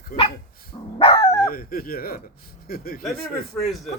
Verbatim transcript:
Yeah. Let me rephrase this.